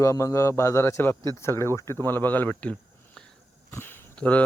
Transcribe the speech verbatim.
किंवा मग बाजाराच्या बाबतीत सगळ्या गोष्टी तुम्हाला बघायला भेटतील. तर